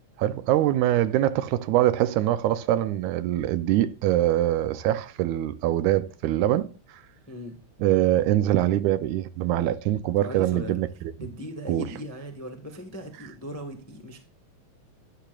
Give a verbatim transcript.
حلو. اول ما الدنيا تخلط في بعض تحس انها خلاص فعلا ال- الدقيق آه، ساح في ال- او داب في اللبن. امم. آه، انزل عليه بقى بايه، بمعلقتين طب كبار عندي كده من سؤال، الجبنه الكريمي. الدقيق ده اي قول. دقيق عادي ولا بيبقى فيه بقى دقيق ذرة ودقيق مش